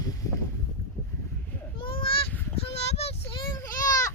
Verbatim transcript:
Mama, come up and see him here.